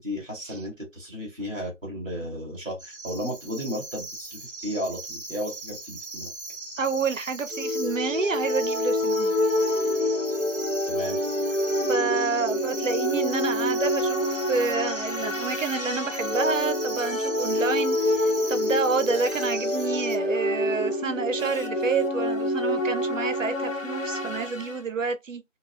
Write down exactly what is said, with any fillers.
حاسة إن أنتِ بتصرفي فيها كل شهر، أو لمّا بتقبضي المرتب بتصرفي في إيه على طول؟ إيه أول حاجة بتيجي في دماغِك؟ أول حاجة بتيجي في دماغي عايزة أجيب لبس جديد. تمام. ف فتلاقيني إن أنا قاعدة باشوف الأماكن اللي أنا باحبها، طب هنشوف online، طب ده آه ده ده كان عاجبني آآ السنة الشهر اللي فات وأنا بس أنا ما كانش معايا ساعتها فلوس، فأنا عايزة أجيبه دلوقتي.